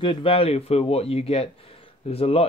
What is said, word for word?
good value for what you get. There's a lot